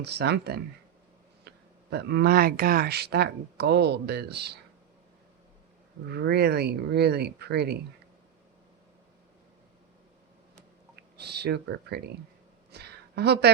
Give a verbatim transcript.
something. But my gosh, that gold is really, really pretty. Super pretty. I hope